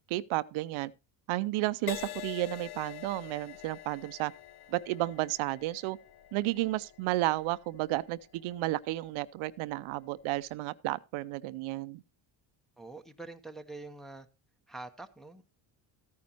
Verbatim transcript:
K-pop ganyan. Ah, hindi lang sila sa Korea na may fandom, meron silang fandom sa iba't ibang bansa din. So, nagiging mas malawak kumbaga at nagiging malaki yung network na naaabot dahil sa mga platform na ganyan. Oo, iba rin talaga yung, ah, hatak 'no?